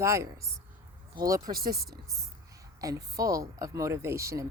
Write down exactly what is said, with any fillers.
desires, full of persistence, and full of motivation and